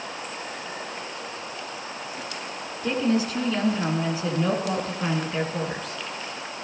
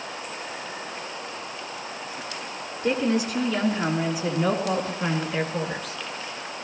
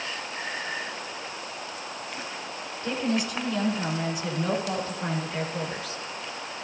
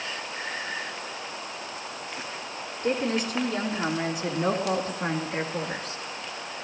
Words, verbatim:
Dick and his two young comrades had no fault to find with their quarters.